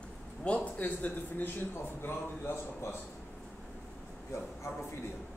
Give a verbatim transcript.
What is the definition of ground glass opacity? يلا عرفوا لي.